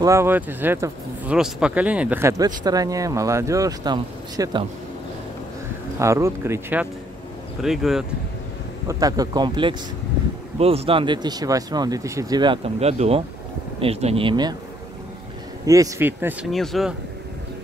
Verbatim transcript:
плавают. Это взрослое поколение отдыхает в этой стороне, молодежь там, все там орут, кричат, прыгают. Вот такой комплекс. Был сдан в две тысячи восьмом — две тысячи девятом году между ними. Есть фитнес внизу.